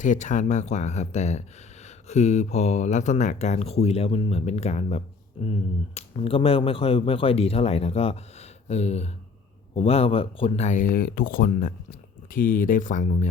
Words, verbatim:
เทศชาติมากกว่าครับแต่คือพอลักษณะการคุยแล้วมันเหมือนเป็นการแบบอืมมันก็ไม่ไม่ค่อยไม่ค่อยดีเท่าไหร่นะก็เออผมว่าคนไทยทุกคนนะที่ได้ฟังตรงนี้